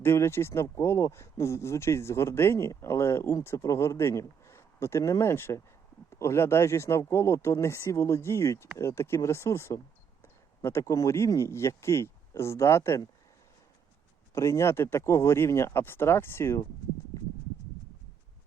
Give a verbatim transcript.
Дивлячись навколо, ну, звучить з гордині, але ум – це про гординю. Но тим не менше, оглядаючись навколо, то не всі володіють таким ресурсом на такому рівні, який здатен прийняти такого рівня абстракцію